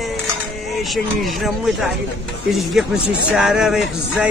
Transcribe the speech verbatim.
شنيجنا مويت يجي قنسي السعر ريخ الزايد